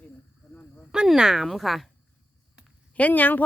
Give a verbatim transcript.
มันหนามค่ะเห็นยัง